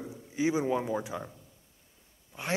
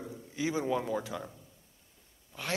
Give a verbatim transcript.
even one more time.